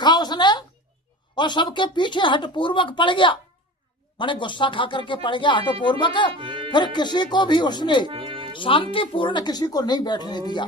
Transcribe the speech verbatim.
रखा उसने और सबके पीछे हठपूर्वक पड़ गया, माने गुस्सा खा करके पड़ गया हठपूर्वक। फिर किसी को भी उसने शांतिपूर्ण किसी को नहीं बैठने दिया।